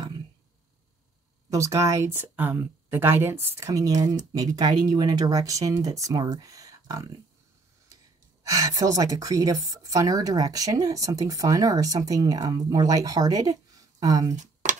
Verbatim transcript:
um, those guides, um, the guidance coming in, maybe guiding you in a direction that's more, um, feels like a creative, funner direction, something fun or something um, more lighthearted. Um,